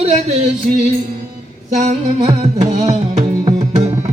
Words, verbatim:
देशी सांग माझा